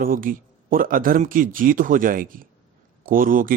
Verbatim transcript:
होगी और अधर्म की जीत हो जाएगी। कौरवों की